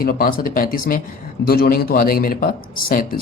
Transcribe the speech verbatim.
तीन और पाँच सात पैंतीस में दो जोड़ेंगे तो आ जाएंगे मेरे पास सैंतीस।